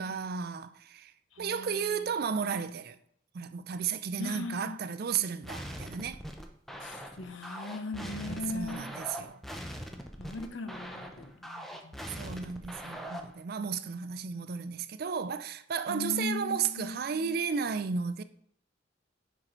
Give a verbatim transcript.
か、まあ、よく言うと守られてる。ほら、もう旅先で何かあったらどうするんだみたいなね。いやーそうなんですよ。周りからもそうなんですよ。なので、まあ、モスクの話に戻るんですけど、まあまあ、女性はモスク入れないので、